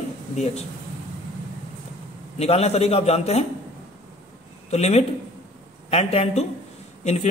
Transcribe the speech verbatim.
D x. निकालने का तरीका आप जानते हैं, तो limit N tend to infinity